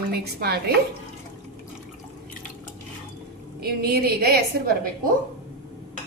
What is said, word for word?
Mix ಮಾಡ್ರಿ. ಇವ್ ನೀರೀಗ ಹೆಸರು ಬರಬೇಕು.